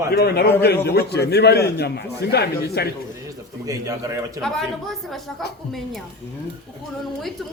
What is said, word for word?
niba narubwenge buke niba ari inyama sindamenye icyo ari cyo abantu bose bashaka kumenya ukuntu nwita